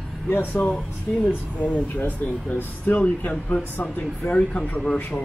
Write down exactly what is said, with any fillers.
Yeah, so Steam is very interesting because still you can put something very controversial